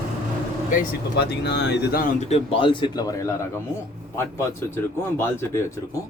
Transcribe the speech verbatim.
Guys இப்போ பார்த்தீங்கன்னா இதுதான் வந்துட்டு பால் செட்டில் வர எல்லா ரகமும் பாட் பார்ட்ஸ் வச்சுருக்கோம், பால் செட்டே வச்சுருக்கோம்.